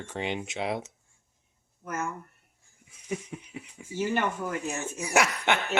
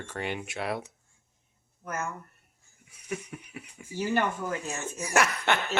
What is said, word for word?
grandchild? Well, you know who it is. It was, it